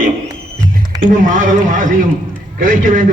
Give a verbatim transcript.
இது மாறலும் ஆசையும் கிடைக்க வேண்டும்.